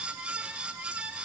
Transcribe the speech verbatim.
(no speech)